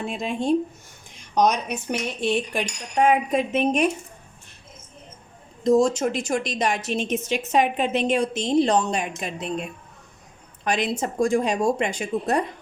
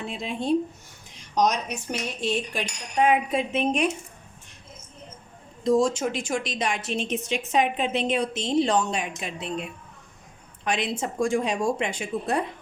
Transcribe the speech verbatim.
रहीम। और इसमें एक कड़ी पत्ता ऐड कर देंगे, दो छोटी छोटी दालचीनी की स्टिक्स ऐड कर देंगे और तीन लौंग ऐड कर देंगे और इन सबको जो है वो प्रेशर कुकर